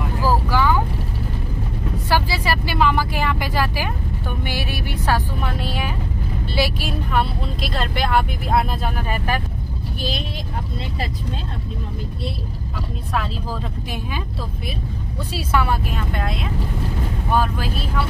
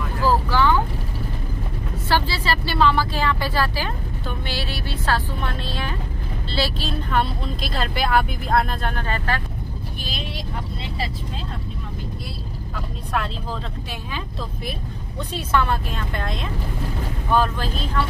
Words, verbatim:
वो गांव सब जैसे अपने मामा के यहाँ पे जाते हैं, तो मेरी भी सासू माँ नहीं है, लेकिन हम उनके घर पे अभी भी आना जाना रहता है। ये अपने टच में अपनी मम्मी की अपनी सारी वो रखते हैं, तो फिर उसी मामा के यहाँ पे आए हैं और वही हम